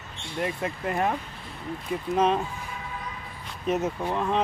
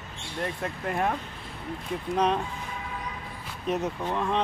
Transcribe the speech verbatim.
देख सकते हैं आप कितना, ये देखो वहाँ